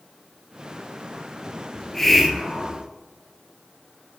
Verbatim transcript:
(no speech)